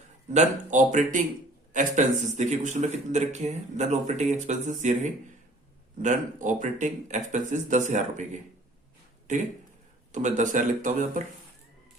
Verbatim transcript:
None operating expenses, देखिए question में कितने दे रखे हैं, नन ऑपरेटिंग एक्सपेंसेस ये रहे, नन ऑपरेटिंग एक्सपेंसेस दस हजार रुपए के, ठीक है। तो मैं दस हजार लिखता हूं यहां पर,